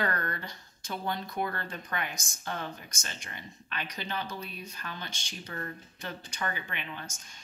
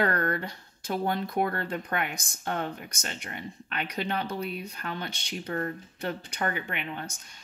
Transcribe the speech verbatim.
third to one quarter the price of Excedrin. I could not believe how much cheaper the Target brand was.